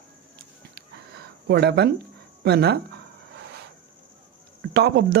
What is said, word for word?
what happened when a top of the